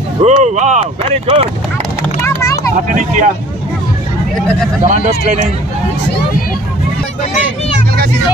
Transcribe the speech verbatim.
Oh wow, very good. After Nitya, commandos training.